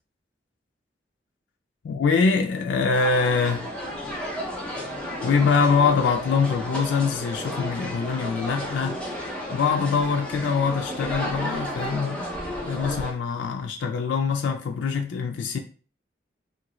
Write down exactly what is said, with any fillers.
و آه وبقى بقعد ابعت لهم بروبوزلز يشوفوا مين يقبلوني ولا لأ. بقعد ادور كده واقعد اشتغل بقى، فاهم؟ مثلا اشتغل لهم مثلا في بروجكت ام في سي